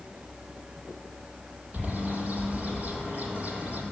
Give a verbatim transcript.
(no speech)